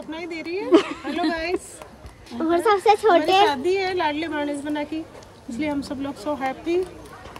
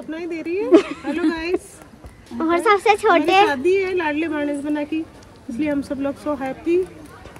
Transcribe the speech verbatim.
इतना ही दे रही है। हेलो गाइस, और सबसे छोटे शादी है लाडले भाणेज बना की, इसलिए हम सब लोग सो हैप्पी।